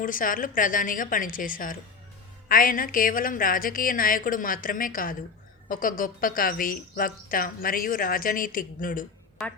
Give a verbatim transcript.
మూడుసార్లు ప్రధానిగా పనిచేశారు. ఆయన కేవలం రాజకీయ నాయకుడు మాత్రమే కాదు, ఒక గొప్ప కవి, వక్త మరియు రాజనీతిజ్ఞుడు.